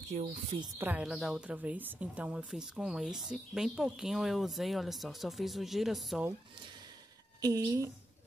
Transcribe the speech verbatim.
que eu fiz pra ela da outra vez. Então, eu fiz com esse. Bem pouquinho eu usei, olha só. Só fiz o girassol e